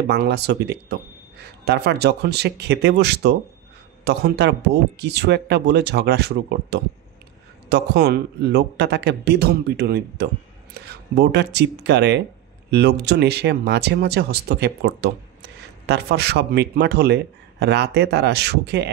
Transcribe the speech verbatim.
বাংলা ছবি দেখত। তারপর যখন সে খেতে বসতো তখন তার বউ কিছু একটা বলে ঝগড়া শুরু করত। তখন লোকটা তাকে বেদম পিটুনি দিত। বউটার চিৎকারে লোকজন এসে মাঝে মাঝে হস্তক্ষেপ করত। তারপর সব মিটমাট হলে রাতে তারা সুখে